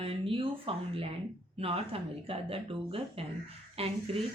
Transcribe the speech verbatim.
Newfoundland, North America, the Douglas and Great